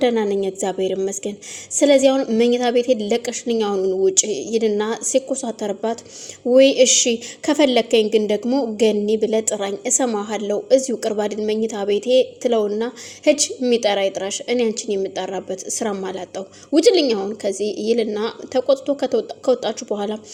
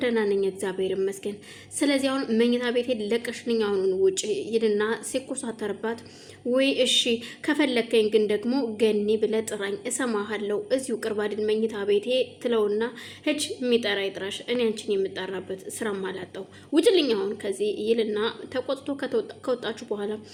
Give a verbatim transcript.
ደህና ነኝ እግዚአብሔር ይመስገን። ስለዚህ አሁን መኝታ ቤት ለቀሽልኝ አሁን ውጪ ይልና ሲኮሳተርባት ወይ እሺ ከፈለከኝ ግን ደግሞ ገኒ ብለህ ጥራኝ እሰማሃለሁ እዚሁ ቅርብ አይደል መኝታ ቤቴ ትለውና ሂጅ የሚጠራ ይጥራሽ እኔ አንቺን የምጠራበት ስራም አላጣው ውጭልኝ አሁን ከዚህ ይልና ተቆጥቶ ከወጣችሁ በኋላ